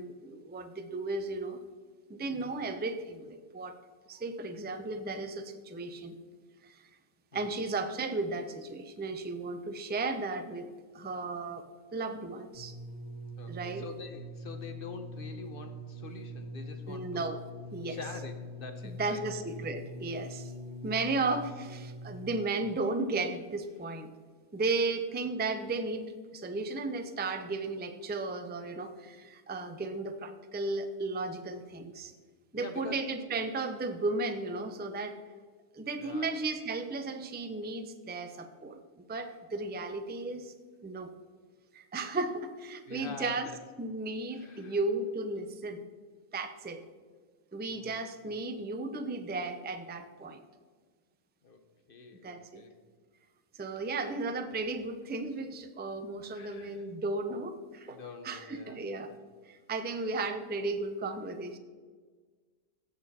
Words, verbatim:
what they do is, you know, they know everything. Like what, say for example, if there is a situation and she's upset with that situation and she want to share that with her loved ones, Okay. So right? they so they don't really want solution. They just want to No, share yes. it. That's it, That's right? the secret. Yes. Many of the men don't get this point. They think that they need solution and they start giving lectures or, you know, uh, giving the practical, logical things. Yeah, They put because it in front of the woman, you know, so that they think that yeah, she is helpless and she needs their support. But the reality is no. We yeah, just that's need you to listen. That's it. We just need you to be there at that point. okay, That's okay. it. So yeah, these are the pretty good things which uh, most of the men don't know. Don't know. Yeah. Yeah, I think we had a pretty good conversation.